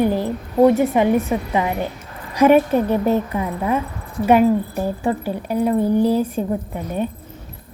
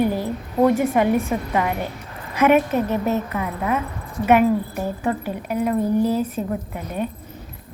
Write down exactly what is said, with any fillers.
ಇಲ್ಲಿ ಪೂಜೆ ಸಲ್ಲಿಸುತ್ತಾರೆ. ಹರಕೆಗೆ ಬೇಕಾದ ಗಂಟೆ, ತೊಟ್ಟಿಲು ಎಲ್ಲವೂ ಇಲ್ಲಿಯೇ ಸಿಗುತ್ತದೆ.